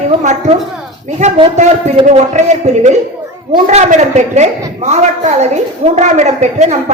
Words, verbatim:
மற்றும் மிக மூத்தோர் பிரிவு ஒற்றையர் பிரிவில் மூன்றாம் இடம் பெற்று மாவட்ட அளவில் மூன்றாம் இடம் பெற்று நம்